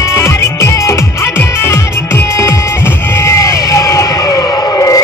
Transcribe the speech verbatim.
(no speech)